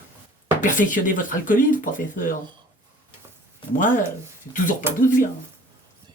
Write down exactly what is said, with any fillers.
Perfectionnez votre alcoolisme, professeur. Moi, c'est toujours pas d'où je viens.